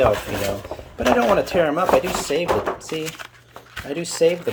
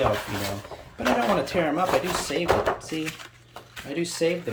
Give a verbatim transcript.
You know, but I don't want to tear them up. I do save it. See, I do save the